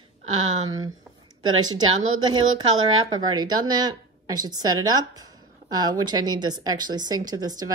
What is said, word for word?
Um, that I should download the Halo Color app. I've already done that. I should set it up, uh, which I need to actually sync to this device.